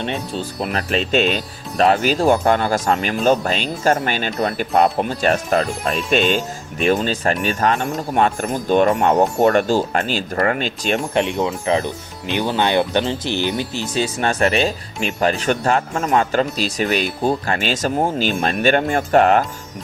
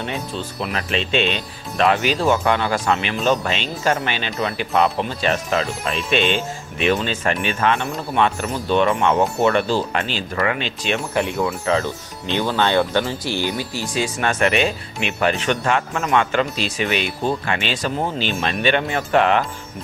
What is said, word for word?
చూసుకున్నట్లయితే దావీదు ఒకానొక సమయంలో భయంకరమైనటువంటి పాపము చేస్తాడు. అయితే దేవుని సన్నిధానమునకు మాత్రము దూరం అవ్వకూడదు అని దృఢ నిశ్చయము కలిగి ఉంటాడు. నీవు నా యొద్ద నుంచి ఏమి తీసేసినా సరే నీ పరిశుద్ధాత్మను మాత్రం తీసివేయకు, కనీసము నీ మందిరం యొక్క